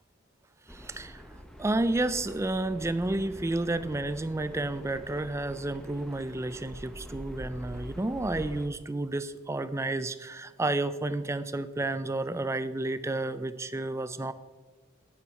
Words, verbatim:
Uh, yes, uh, generally feel that managing my time better has improved my relationships too. When uh, you know I used to disorganized, I often cancel plans or arrive later, which uh, was not